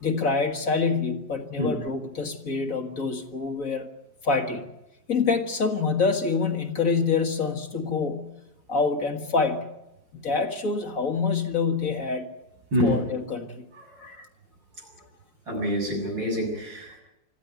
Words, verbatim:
They cried silently but never broke the spirit of those who were fighting. In fact, some mothers even encouraged their sons to go out and fight. That shows how much love they had for Hmm. their country. Amazing, amazing.